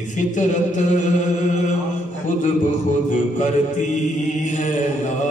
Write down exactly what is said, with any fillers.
फितरत खुद ब खुद करती है।